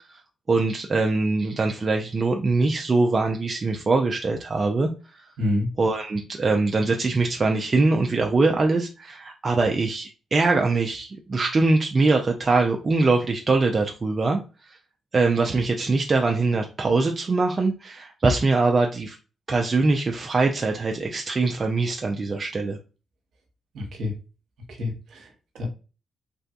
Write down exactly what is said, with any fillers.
und, ähm, dann vielleicht Noten nicht so waren, wie ich sie mir vorgestellt habe. Mhm. Und, ähm, dann setze ich mich zwar nicht hin und wiederhole alles, aber ich ärgere mich bestimmt mehrere Tage unglaublich dolle da drüber, ähm, was mich jetzt nicht daran hindert, Pause zu machen, was mir aber die f persönliche Freizeit halt extrem vermiest an dieser Stelle. Okay, okay. Da